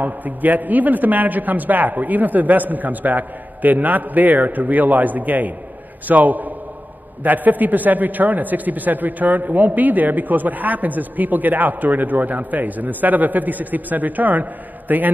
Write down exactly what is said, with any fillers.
to get, even if the manager comes back or even if the investment comes back, they're not there to realize the gain. So that fifty percent return, that sixty percent return, it won't be there because what happens is people get out during the drawdown phase. And instead of a fifty, sixty percent return, they end